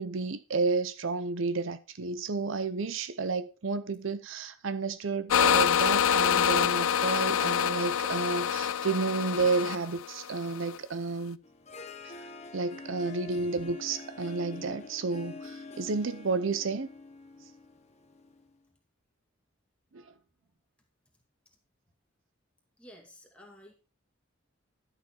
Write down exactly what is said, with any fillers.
be a strong reader actually. So I wish uh, like more people understood like that and then try uh, like uh, removing their habits uh, like um, like uh, reading the books uh, like that. So isn't it what you say? Yes, uh,